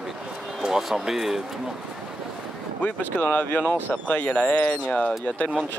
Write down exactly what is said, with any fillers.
Pour rassembler tout le monde. Oui, parce que dans la violence, après, il y a la haine, il y a, il y a tellement de choses.